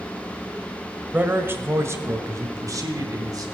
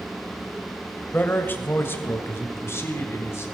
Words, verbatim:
Frederick's voice broke as he proceeded in his